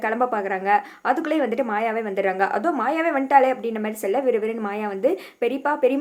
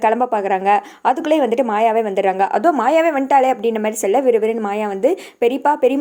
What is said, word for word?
கிளம்ப பார்க்குறாங்க. அதுக்குள்ளே வந்துட்டு மாயாவே வந்துடுறாங்க. அதுவும் மாயாவே வந்துட்டாலே அப்படின்ற மாதிரி சொல்ல விறுவிறுன்னு மாயா வந்து பெரியப்பா பெரிய